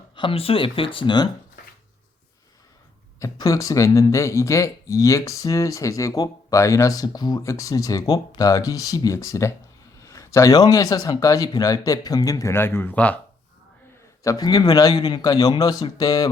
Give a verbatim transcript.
함수 에프엑스는 에프엑스가 있는데 이게 이 엑스 세제곱 마이너스 구 엑스 제곱 더하기 십이 엑스래. 자, 영에서 삼까지 변할 때 평균 변화율과 자, 평균 변화율이니까 영 넣었을 때